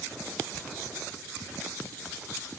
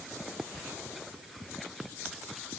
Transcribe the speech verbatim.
(no speech)